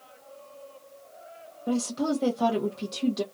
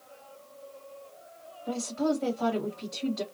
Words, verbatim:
But I suppose they thought it would be too